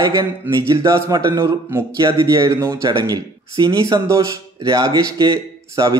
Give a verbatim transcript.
നായകൻ നിജിൽദാസ് മട്ടന്നൂർ മുഖ്യാതിഥിയായിരുന്നു ചടങ്ങിൽ. സിനി സന്തോഷ്, രാകേഷ് കെ, സവി